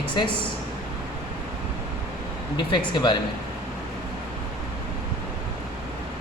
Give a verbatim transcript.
Access defects के बारे में।